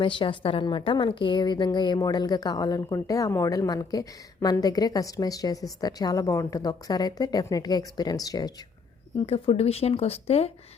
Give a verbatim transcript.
Customise చేస్తారనమాట. మనకి ఏ విధంగా ఏ మోడల్గా కావాలనుకుంటే ఆ మోడల్ మనకే మన దగ్గరే కస్టమైజ్ చేసిస్తారు. చాలా బాగుంటుంది. ఒకసారి అయితే డెఫినెట్గా ఎక్స్పీరియన్స్ చేయొచ్చు. ఇంకా ఫుడ్ విషయానికి వస్తే